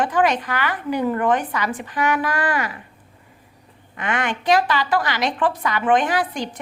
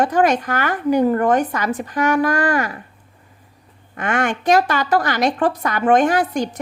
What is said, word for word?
เท่าไหร่คะหนึ่งร้อยสามสิบห้าหน้าอ่าแก้วตาต้องอ่านให้ครบสามร้อยห้าสิบ